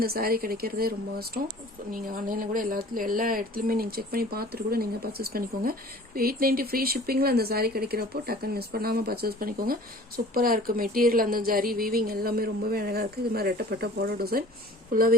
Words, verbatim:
இந்த சாரீ கிடைக்கிறதே ரொம்ப கஷ்டம். நீங்கள் ஆன்லைனில் கூட எல்லாத்துல எல்லா இடத்துலையுமே நீங்கள் செக் பண்ணி பார்த்துட்டு கூட நீங்கள் பர்ச்சேஸ் பண்ணிக்கோங்க. எயிட் நைன்ட்டி ஃப்ரீ ஷிப்பிங்கில் அந்த சாரீ கிடைக்கிறப்போ டக்குன்னு மிஸ் பண்ணாமல் பர்ச்சேஸ் பண்ணிக்கோங்க. சூப்பராக இருக்குது மெட்டீரியல், அந்த ஜரி வீவிங் எல்லாமே ரொம்பவே அழகாக இருக்குது. இது மாதிரி ரெட்டப்பட்ட பார்டர் டிசைன் ஃபுல்லாகவே